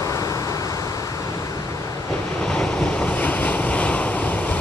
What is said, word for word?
(no speech)